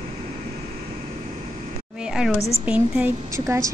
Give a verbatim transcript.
હવે આ રોઝેસ પેઇન્ટ થઈ ચૂક્યા છે।